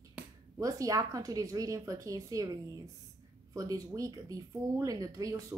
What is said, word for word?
What's the outcome to this reading for Cancerians for this week? The Fool and the Three of Swords.